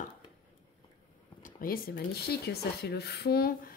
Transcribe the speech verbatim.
Vous voyez, c'est magnifique, ça fait le fond.